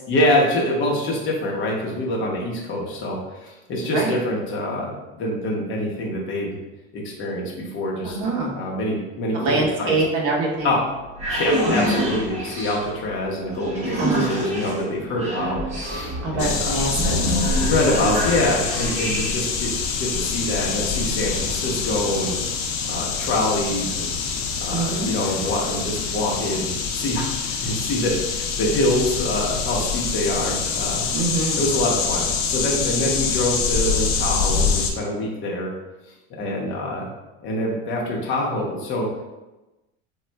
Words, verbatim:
Yeah, it's ju well, it's just different, right? 'Cause we live on the East Coast, so it's just Right. different, uh, than than anything that they've experienced before, just, Uh-huh. uh, many many The cool times. landscape and everything. Oh, yeah, absolutely, to see Alcatraz and Golden Gate Uh-huh. Bridge, you know, that they've heard about Oh, and, that's uh, awesome. read about, yeah, and and to just get get to see that and then see San Francisco and, uh, trolleys and, uh, Mhm. you know, and walk and just walk in, see see the the hills, uh, how steep they are, uh, it Mhm. was a lot of fun. So then and then we drove to Lake Tahoe, and we spent a week there, and, uh, and then after Tahoe so